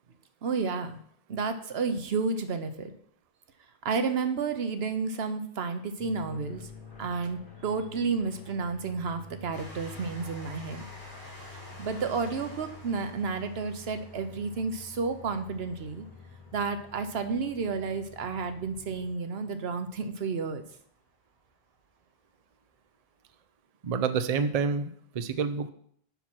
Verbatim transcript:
Oh, yeah, that's a huge benefit. I remember reading some fantasy novels and totally mispronouncing half the characters' names in my head. But the audiobook na- narrator said everything so confidently that I suddenly realized I had been saying, you know, the wrong thing for years. But at the same time, physical book